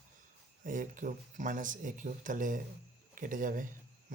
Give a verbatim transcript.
এ cube minus এ cube তাহলে কেটে যাবে।